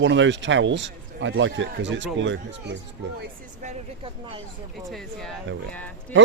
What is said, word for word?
One of those towels. I'd like it because it's blue. It's blue. It's blue. It's very recognizable. It is, yeah. There we are. Yeah.